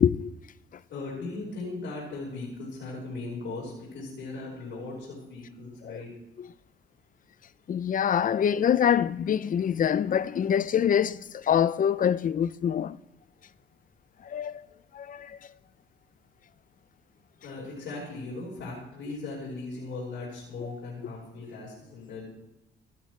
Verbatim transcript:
Uh, do you think that uh, vehicles are the main cause? Because there are lots of vehicles, right? Yeah, vehicles are big reason, but industrial waste also contributes more. Uh, exactly. You know, factories are releasing all that smoke and harmful gases in the